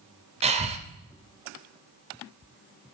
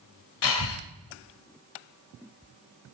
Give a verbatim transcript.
(no speech)